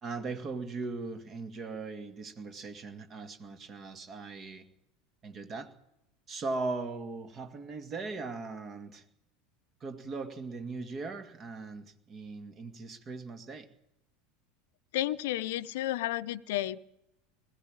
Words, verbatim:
And I hope you enjoy this conversation as much as I enjoyed that. So have a nice day and good luck in the new year and in, in this Christmas day. Thank you. You too. Have a good day.